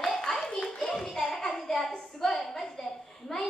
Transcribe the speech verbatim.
え、あゆみ、絵みたいな感じで、私すごいマジで毎